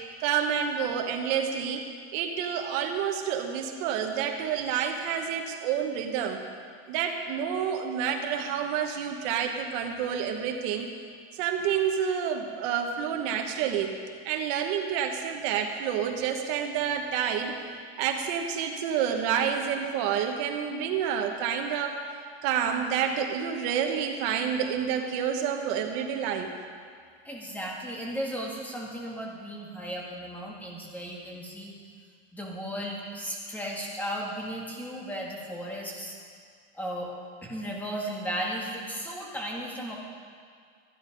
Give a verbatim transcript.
come and go endlessly. It uh, almost whispers that uh, life has its own rhythm, that no matter how much you try to control everything, some things uh, uh, flow naturally, and learning to accept that flow just as the tide accepts its uh, rise and fall can bring a kind of calm that you rarely find in the chaos of everyday life. Exactly, and there's also something about being high up in the mountains where you can see the world stretched out beneath you, where the forests, uh, rivers, and valleys look so tiny from